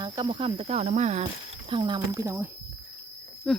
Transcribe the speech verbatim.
กำบกข้ามตะเก้าน้ำมาทางนำพี่น้องเลย